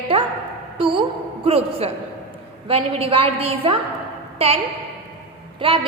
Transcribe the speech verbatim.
two groups. When we divide these uh, ten rabbits.